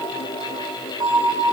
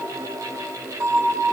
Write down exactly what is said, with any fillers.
(no speech)